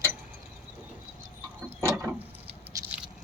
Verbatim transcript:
(no speech)